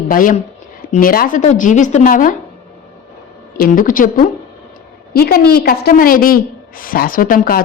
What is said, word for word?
భయం, నిరాశతో జీవిస్తున్నావా? ఎందుకు చెప్పు? ఇక నీ కష్టం అనేది శాశ్వతం కాదు.